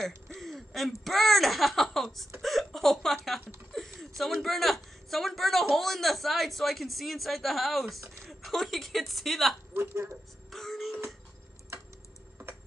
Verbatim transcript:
And burn a house! Oh my god. Someone burn a someone burn a hole in the side so I can see inside the house. Oh, you can't see that. Burning.